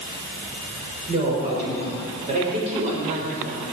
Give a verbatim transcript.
No, I do not. But I think you understand.